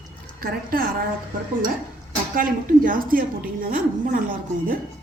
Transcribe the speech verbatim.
கரெக்டாக அரை பருப்புங்க. தக்காளி மட்டும் ஜாஸ்தியாக போட்டிங்கன்னா தான் ரொம்ப நல்லாயிருக்கும். இது